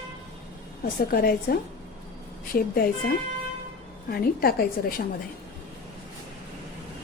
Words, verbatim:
असं करायचं, शेप द्यायचा आणि टाकायचं रशामध्ये.